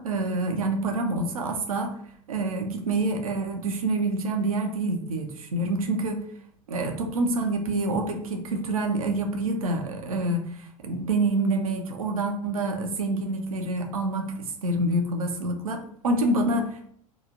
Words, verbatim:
e, yani param olsa asla e, gitmeyi e, düşünebileceğim bir yer değil diye düşünüyorum. Çünkü e, toplumsal yapıyı, oradaki kültürel e, yapıyı da e, deneyimlemek, oradan da zenginlikleri almak isterim büyük olasılıkla. Onun için bana